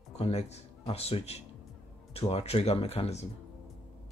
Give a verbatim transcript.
connect our switch to our trigger mechanism.